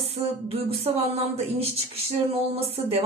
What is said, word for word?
duygusal anlamda iniş çıkışların olması, devam